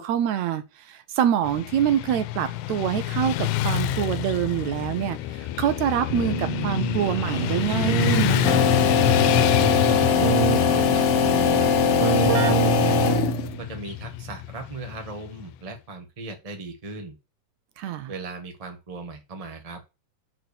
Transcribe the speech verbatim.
เข้ามา สมองที่มันเคยปรับตัวให้เข้ากับความกลัวเดิมอยู่แล้วเนี่ย เขาจะรับมือกับความกลัวใหม่ได้ง่ายขึ้นนะคะ ก็จะมีทักษะรับมืออารมณ์และความเครียดได้ดีขึ้น ค่ะ เวลามีความกลัวใหม่เข้ามาครับ